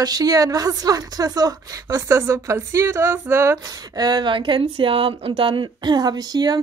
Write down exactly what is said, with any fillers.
was man da so, was da so passiert ist, ne? Äh, man kennt's ja. Und dann habe ich hier